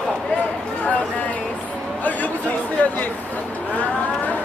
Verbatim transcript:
Oh, nice. 아, 여기서 있어야지. 아.